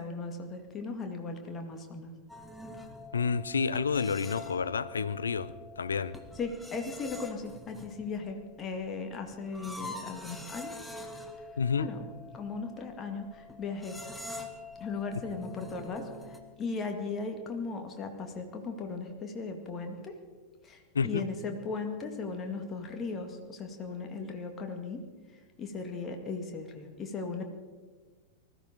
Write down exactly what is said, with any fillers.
uno de esos destinos, al igual que el Amazonas. Mm, sí, algo del Orinoco, ¿verdad? Hay un río también. Sí, ese sí lo conocí. Allí sí viajé eh, hace algunos años. Uh-huh. Bueno, como unos tres años viajé. El lugar se llama Puerto Ordaz. Y allí hay como, o sea, pasé como por una especie de puente. Uh-huh. Y en ese puente se unen los dos ríos. O sea, se une el río Caroní y se ríe, y se ríe, y se une